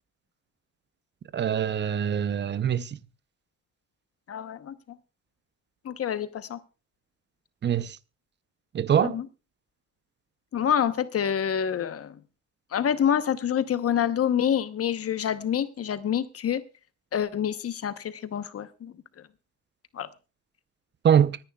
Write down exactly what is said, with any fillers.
Euh, Messi. Ah ouais, ok. Ok, vas-y, passons. Messi. Et toi? Mhm. Moi, en fait, euh, en fait, moi, ça a toujours été Ronaldo, mais, mais je, j'admets, j'admets que euh, Messi, c'est un très très bon joueur. Donc, euh, voilà. Donc,